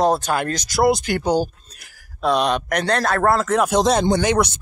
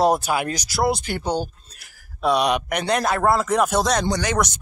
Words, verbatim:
all the time. He just trolls people. Uh, and then, ironically enough, he'll then, when they respond,